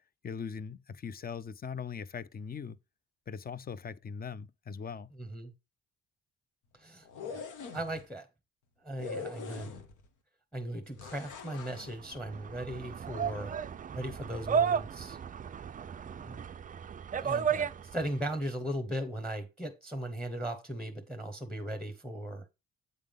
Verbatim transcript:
You're losing a few cells. It's not only affecting you, but it's also affecting them as well. Mhm. I like that. I I'm gonna I'm going to craft my message so I'm ready for ready for those moments. And, uh, setting boundaries a little bit when I get someone handed off to me, but then also be ready for